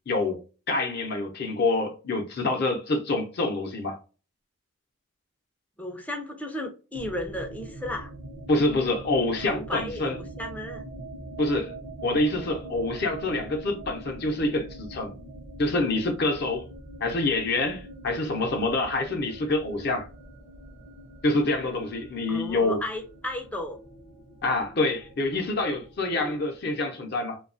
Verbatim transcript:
有概念吗？有听过、有知道这这种这种东西吗？偶像不就是艺人的意思啦？不是不是，偶像崇拜偶本身像的。不是，我的意思是偶像这两个字本身就是一个职称，就是你是歌手还是演员还是什么什么的，还是你是个偶像，就是这样的东西。你哦有，爱爱豆。啊，对，有意识到有这样的现象存在吗？